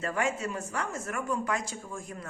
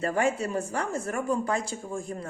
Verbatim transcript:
Давайте ми з вами зробимо пальчикову гімнастику.